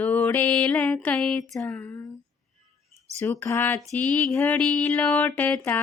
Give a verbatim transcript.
जोडेल कैचा सुखाची घडी लोटता